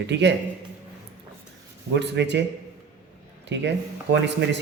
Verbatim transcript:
ठीक है, गुड्स बेचे, ठीक है, कौन इसमें